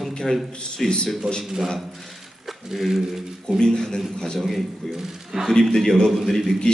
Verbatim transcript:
함께할 수 있을 것인가를 고민하는 과정에 있고요. 그 그림들이 여러분들이 느끼